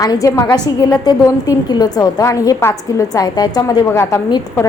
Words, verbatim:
आणि जे मगाशी गेलं ते दोन तीन किलोचं होतं आणि हे पाच किलोचं आहे. त्याच्यामध्ये बघा आता मीठ परत